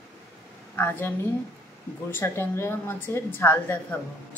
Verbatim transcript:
আজ আমি গুলশা ট্যাংরা মাছের ঝাল দেখাবো।